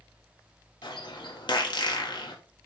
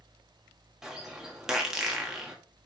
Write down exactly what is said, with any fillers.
(no speech)